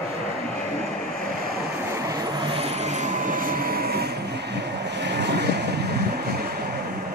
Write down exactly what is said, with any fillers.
(no speech)